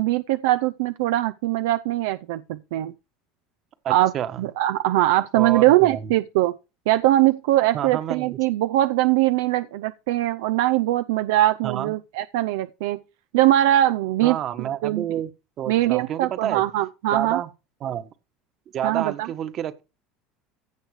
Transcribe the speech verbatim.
वीर के साथ उसमें थोड़ा हंसी मजाक नहीं ऐड कर सकते हैं आप। अच्छा। हाँ, आप समझ रहे और हो ना इस चीज को। या तो हम इसको हाँ ऐसे हाँ रखते मैं हैं कि बहुत गंभीर नहीं लग, रखते हैं, और ना ही बहुत मजाक हाँ मजूक ऐसा नहीं रखते हैं, जो हमारा हाँ मैं अभी बीच सोच रहा हूँ मीडियम क्योंकि सा। पता है हाँ हाँ हाँ हाँ। ज्यादा हाँ हाँ हाँ, ज्यादा बता। हल्की फुल्की